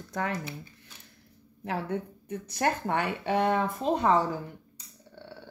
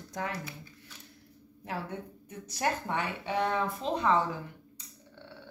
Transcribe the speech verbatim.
timing. Nou, dit, dit zegt mij uh, volhouden. Uh,